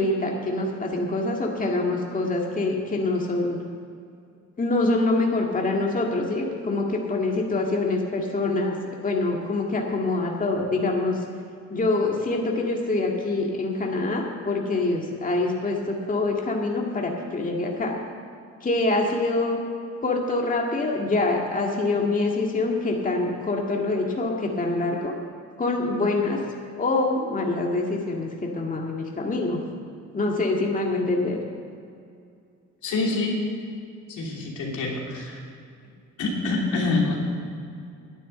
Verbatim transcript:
evitar que nos pasen cosas o que hagamos cosas que, que no son, no son lo mejor para nosotros, ¿sí? Como que pone situaciones, personas, bueno, como que acomoda todo. Digamos, yo siento que yo estoy aquí en Canadá porque Dios ha dispuesto todo el camino para que yo llegue acá. Que ha sido corto o rápido, ya ha sido mi decisión qué tan corto lo he hecho o qué tan largo, con buenas o malas decisiones que he tomado en el camino. No sé si me hago entender. Sí, sí, sí, sí, sí, te entiendo.